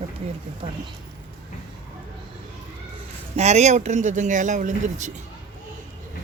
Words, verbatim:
எப்படி இருக்குது பாருங்கள். நிறைய விட்டுருந்ததுங்க, எல்லாம் விழுந்துருச்சு.